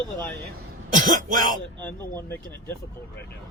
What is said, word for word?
That I am. Well, I'm the one making it difficult right now.